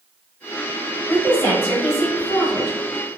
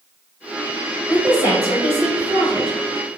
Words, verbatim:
Represents represent forward.